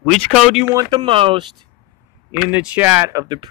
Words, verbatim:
which code you want the most in the chat of the